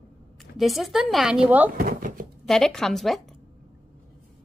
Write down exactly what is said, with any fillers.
This is the manual that it comes with.